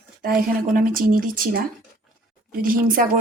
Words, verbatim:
তাই এখানে কোনো আমি চিনি দিচ্ছি না। যদি হিমসাগর